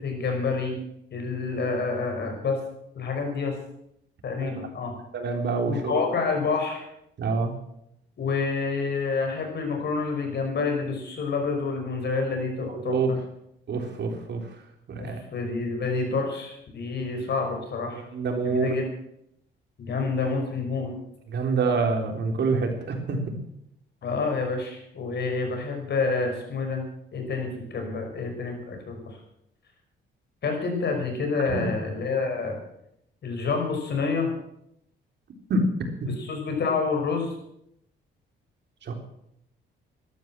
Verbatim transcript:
الجمبري ال- بس الحاجات دي بس تقريبا اه سلام بقى وشوربه. وقواقع البحر. اه واحب المكرونه اللي بالجمبري اللي بالصوص الابيض والموزاريلا دي تبقى اوف تحفه. اوف اوف اوف. دي دي طرش دي صعبه بصراحه، جامده جميله موت. جدا، جامده موت من موت. جامده من كل حته. اه يا باشا، وبحب اسمه إيه ده، ايه تاني في الجمبري، ايه تاني في اكل البحر. اكلت انت قبل كده اللي هي الجامبو الصينيه بالصوص بتاعه والرز؟ شو